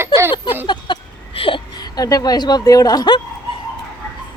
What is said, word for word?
అంటే మహేష్ బాబు దేవుడా?